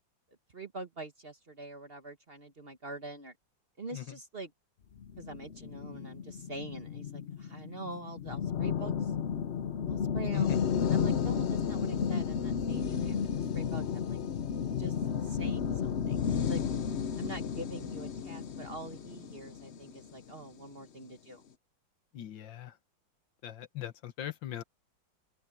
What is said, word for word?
three bug bites yesterday or whatever trying to do my garden or and it's Mhm. just like 'cause I'm itching 'em and I'm just saying it, and he's like, "I know, I'll I'll spray bugs. I'll spray 'em." And I'm like, "No, that's not what I said. I'm not saying you have to spray bugs." I'm like, just saying something. It's like, I'm not giving you a task, but all he hears, I think, is like, "Oh, one more thing to do." Yeah. That that sounds very familiar.